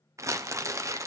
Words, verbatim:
(no speech)